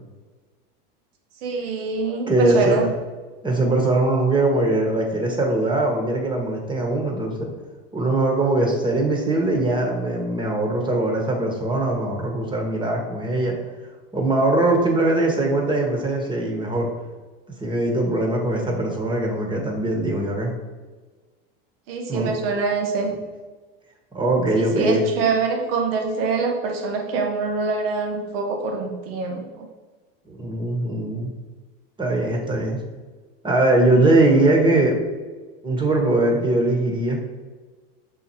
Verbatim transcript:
Sí, Que pues ese, suena. esa persona uno nunca como que la quiere saludar o no quiere que la molesten a uno, entonces uno mejor como que ser invisible y ya me, me ahorro saludar a esa persona, o me ahorro cruzar miradas con ella, o me ahorro simplemente que se dé cuenta de mi presencia y mejor, así me evito problemas con esa persona que no me cae tan bien, digo yo acá. Sí, sí, me No, suena ese. ok, Sí, ok. sí, es chévere esconderse de las personas que a uno no le agradan un poco por un tiempo. Ujú. Está bien, está bien. A ver, yo te diría que un superpoder que yo elegiría.